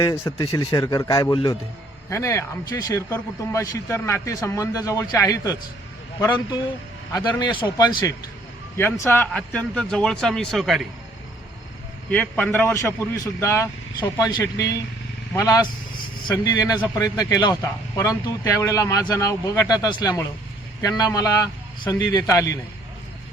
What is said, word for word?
सत्यशील शेरकर काय बोलले होते? नाही नाही, आमचे शेरकर कुटुंबाशी तर नातेसंबंध जवळचे आहेतच, परंतु आदरणीय सोपान शेठ यांचा अत्यंत जवळचा मी सहकारी. एक पंधरा वर्षापूर्वी सुद्धा सोपान शेठनी मला संधी देण्याचा प्रयत्न केला होता, परंतु त्यावेळेला माझं नाव ब गटात असल्यामुळं त्यांना मला संधी देता आली नाही.